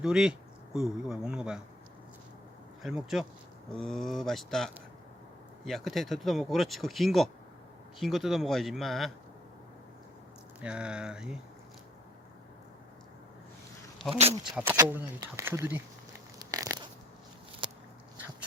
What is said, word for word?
요리. 어휴, 이거 봐요. 먹는 거 봐요. 잘 먹죠? 어, 맛있다. 야, 끝에 더 뜯어 먹고. 그렇지. 그 긴 거. 긴 거 뜯어 먹어야지, 임마. 야, 이. 어우, 잡초, 그냥 이 잡초들이.